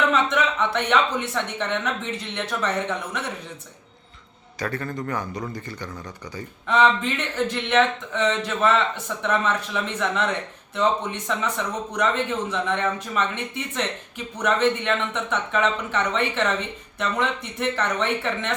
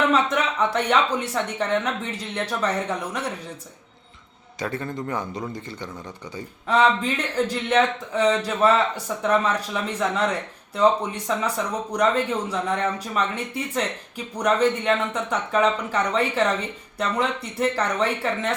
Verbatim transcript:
मात्र आता या पोलीस अधिकाऱ्यांना बीड जिल्ह्याच्या बाहेर घालवणं गरजेचं आहे. त्या ठिकाणी तुम्ही आंदोलन देखील करणार आहात का ताई? बीड जिल्ह्यात जेव्हा सतरा मार्चला मी जाणार आहे तेव्हा पोलिसांना सर्व पुरावे घेऊन जाणार आहे. आमची मागणी तीच आहे की पुरावे दिल्यानंतर तात्काळ आपण कारवाई करावी. त्यामुळे तिथे कारवाई करण्यास